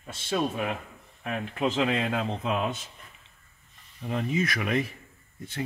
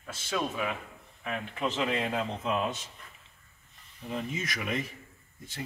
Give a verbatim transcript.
a silver and cloisonné enamel vase, and unusually it's in